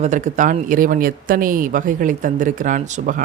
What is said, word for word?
அதற்குத்தான் இறைவன் எத்தனை வகைகளை தந்திருக்கிறான் சுபஹான்.